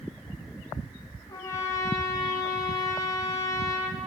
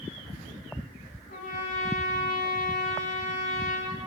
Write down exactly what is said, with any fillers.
(no speech)